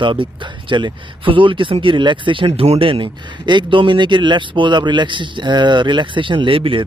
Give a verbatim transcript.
मुताबिक चलें, फजूल किस्म की रिलैक्सेशन ढूंढें नहीं। एक दो महीने की लेट्स सपोज आप रिलैक्स रिलैक्सेशन ले भी लेते